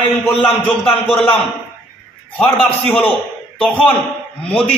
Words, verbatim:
করলাম, যোগদান করলাম, ঘর বাপসি হলো, তখন মোদি